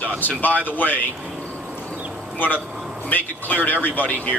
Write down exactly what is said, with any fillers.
And by the way, I want to make it clear to everybody here.